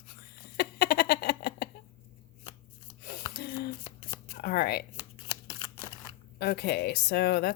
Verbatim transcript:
All right. Okay, so that's